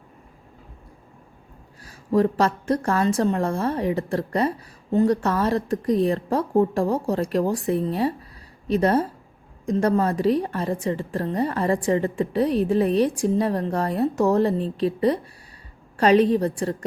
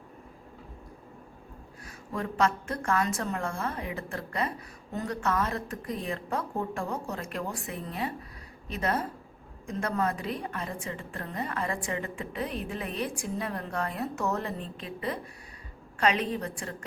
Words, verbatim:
ஒரு பத்து காஞ்ச மிளகா எடுத்திருக்கேன். உங்கள் காரத்துக்கு ஏற்ப கூட்டவோ குறைக்கவோ செய்யுங்க. இதை இந்த மாதிரி அரைச்சி எடுத்துருங்க. அரைச்சி எடுத்துட்டு இதிலையே சின்ன வெங்காயம் தோலை நீக்கிட்டு கழுகி வச்சுருக்கேன்.